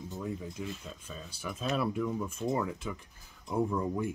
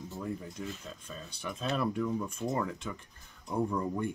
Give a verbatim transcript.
believe they did it that fast. I've had them do them before, and it took over a week.